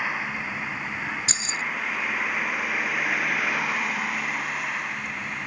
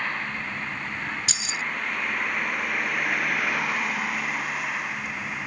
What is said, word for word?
(no speech)